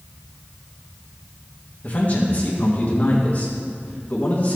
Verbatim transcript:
The French embassy promptly denied this, but one of the